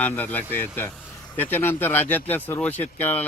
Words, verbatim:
अंदाज लागतो याचा. त्याच्यानंतर राज्यातल्या सर्व शेतकऱ्याला